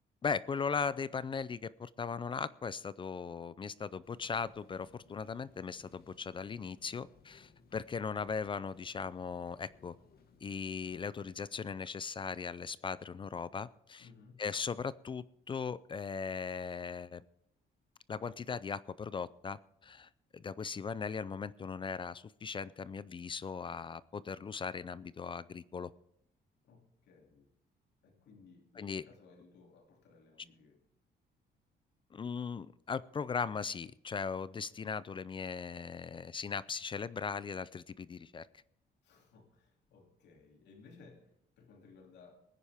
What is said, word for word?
Beh, quello là dei pannelli che portavano l'acqua è stato mi è stato bocciato, però fortunatamente m'è stato bocciato all'inizio, perché non avevano diciamo, ecco, i l'autorizzazione necessaria all'espatrio in Europa e soprattutto, ehm, la quantità di acqua prodotta da questi pannelli al momento non era sufficiente, a mio avviso, a poterlo usare in ambito agricolo. Okay. E quindi in quel Quindi caso hai dovuto apportare le c modifiche. Mhmm, al programma sì, cioè ho destinato le mie sinapsi cerebrali ad altri tipi di ricerche. Okay. E invece per quanto riguarda